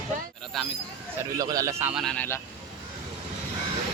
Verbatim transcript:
तर आता आम्ही सर्व लोक झालं सामान आणायला.